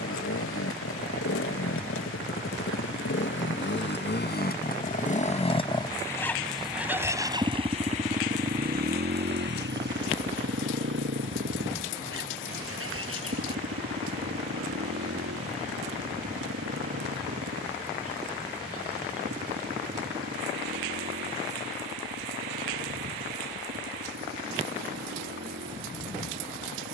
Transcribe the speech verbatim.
(no speech)